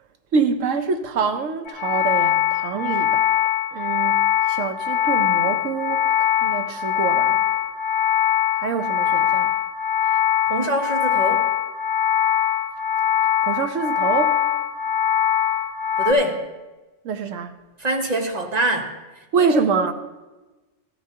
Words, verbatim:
李白是唐朝的呀，唐李白。嗯，小鸡炖蘑菇应该吃过吧？还有什么选项？红烧狮子头。红烧狮子头？不对，那是啥？番茄炒蛋。为什么？